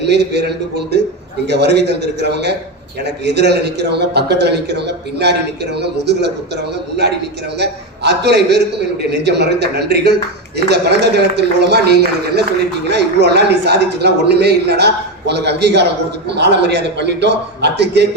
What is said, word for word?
மீது பேரன்பு கொண்டு இங்க வருகை தந்திருக்கிறவங்க, எனக்கு எதிரில் நிற்கிறவங்க, பக்கத்தில் நிற்கிறவங்க, பின்னாடி நிற்கிறவங்க, முதுகுல குத்துறவங்க, முன்னாடி நிற்கிறவங்க, அத்துணை பேருக்கும் என்னுடைய நெஞ்சம் நிறைந்த நன்றிகள். இந்த பிறந்த தினத்தின் மூலமா நீங்க எனக்கு என்ன சொல்லியிருக்கீங்கன்னா, இவ்வளோ நாள் நீ சாதிச்சதுன்னா ஒண்ணுமே இல்லைடா, உனக்கு அங்கீகாரம் கொடுத்துட்டோம், மாலை மரியாதை பண்ணிட்டோம், அத்து கேட்க